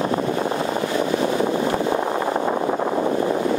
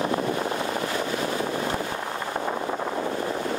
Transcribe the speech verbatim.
(no speech)